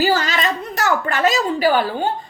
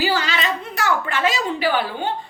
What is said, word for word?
మేము ఆ రకంగా అప్పుడు అలాగే ఉండేవాళ్ళము.